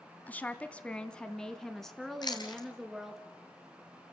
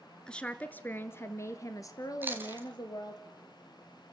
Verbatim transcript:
A sharp experience had made him as thoroughly a man of the world